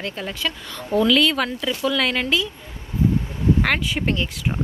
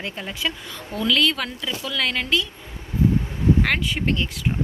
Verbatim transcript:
Collection only one triple nine అండి and shipping extra.